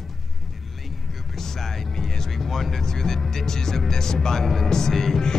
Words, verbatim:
Linger beside me as we wander through the ditches of despondency.